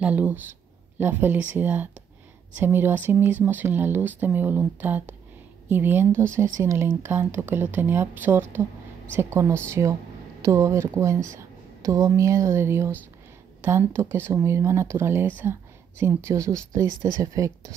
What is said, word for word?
la luz, la felicidad. Se miró a sí mismo sin la luz de mi voluntad y viéndose sin el encanto que lo tenía absorto, se conoció, tuvo vergüenza, tuvo miedo de Dios, tanto que su misma naturaleza sintió sus tristes efectos.